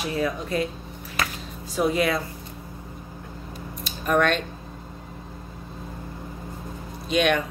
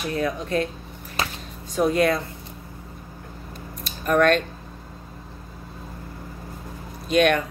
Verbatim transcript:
to hell, okay? So yeah. All right. Yeah.